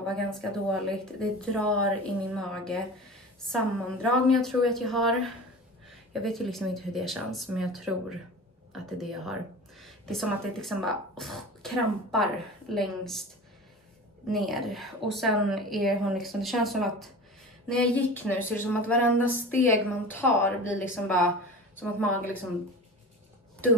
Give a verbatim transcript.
var ganska dåligt. Det drar i min mage. Sammandragningar tror jag att jag har. Jag vet ju liksom inte hur det känns, men jag tror att det är det jag har. Det är som att det liksom bara oh, krampar längst ner. Och sen är hon liksom, det känns som att när jag gick nu så är det som att varenda steg man tar blir liksom bara som att magen liksom